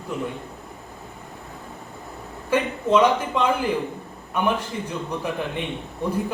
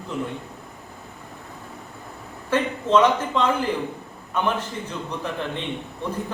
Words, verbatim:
নই, তাই পড়াতে পারলেও আমার সেই যোগ্যতাটা নেই, অধিকার